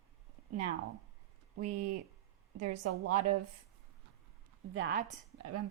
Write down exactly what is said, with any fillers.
Now, we there's a lot of that. I'm